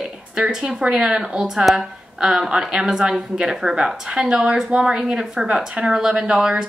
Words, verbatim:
thirteen forty-nine on Ulta. Um, on Amazon you can get it for about ten dollars. Walmart you can get it for about ten or eleven dollars.